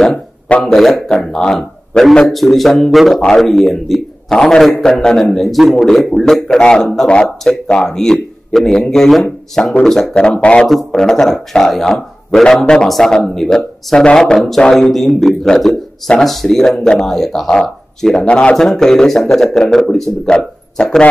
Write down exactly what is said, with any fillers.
பங்கையக் கண்ணான் வெள்ளச் சுரிசங்கொடு ஆழியேந்தி தாமரை கண்ணனன் நெஞ்சினூடே புள்ளைக்கடாகுந்த வாற்றை காணீர் என் எங்கேயும் சங்குடு சக்கரம் பாது பிரணத ரக்ஷாயாம் விளம்ப மசகன்னிவர் சதா பஞ்சாயுதீம் பிப்ரது சன ஸ்ரீரங்கநாயகா. ஸ்ரீரங்கநாதனும் கையிலே சங்க சக்கரங்களை பிடிச்சிருக்கார். சக்கரா